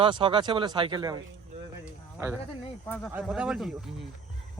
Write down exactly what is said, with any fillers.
শখ আছে বলে সাইকেলে কথা বলছি